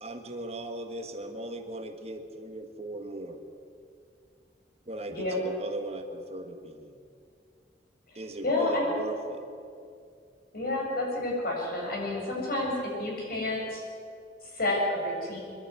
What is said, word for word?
I'm doing all of this and I'm only going to get three or four more when I get yeah. to the other one I prefer to be in? Is it yeah, really I, worth it? Yeah, that's a good question. I mean, sometimes if you can't set a routine